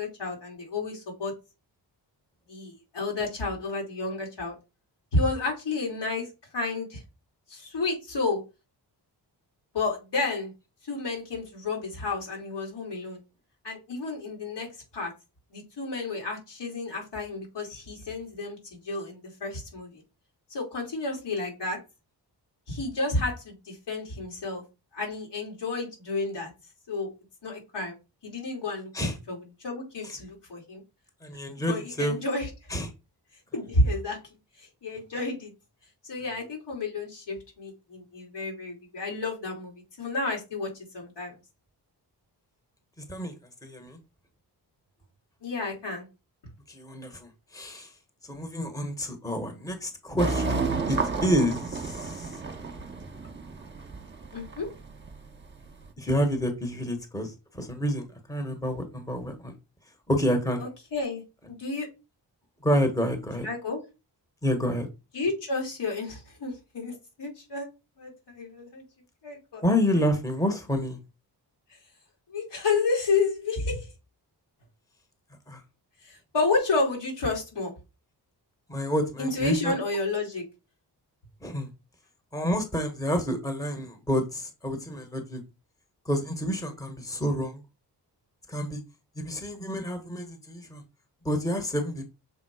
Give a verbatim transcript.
child and they always support the elder child over the younger child. He was actually a nice, kind, sweet soul. But then two men came to rob his house and he was home alone. And even in the next part, the two men were out chasing after him because he sent them to jail in the first movie. So continuously like that, he just had to defend himself and he enjoyed doing that. So it's not a crime. He didn't go and look for trouble. Trouble came to look for him. And he enjoyed But he himself. enjoyed exactly. He enjoyed it. So yeah, I think Home Alone shaped me in a very, very big way. I love that movie. Till now I still watch it sometimes. Please tell me you can still hear me. Yeah, I can. Okay, wonderful. So moving on to our next question. It is Mm-hmm. if you have it there, please read it because for some reason I can't remember what number we're on. Okay, I can. Okay. Do you Go ahead, go ahead, go should ahead. I go? Yeah, go ahead. Do you trust your in- institution or ideology? My God. Why are you laughing? What's funny? Because this is me. Uh-uh. But which one would you trust more? My what? My Intuition intuition? or your logic? Hmm. Well, most times they have to align, but I would say my logic. Because intuition can be so wrong. It can be, you be saying women have women's intuition, but you have seven babe.